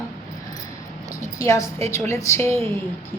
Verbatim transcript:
কি কি আসতে চলেছে।